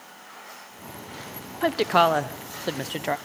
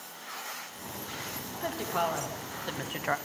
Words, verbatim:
I'd like to call a, said Mister Tar